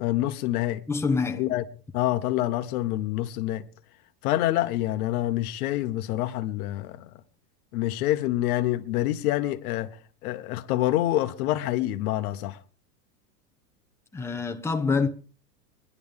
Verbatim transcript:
النص النهائي. نص النهائي. طلع اه طلع الارسنال من نص النهائي. فانا لا يعني انا مش شايف بصراحه ال- مش شايف ان يعني باريس يعني آه، آه، اختبروه اختبار حقيقي بمعنى صح. آه طب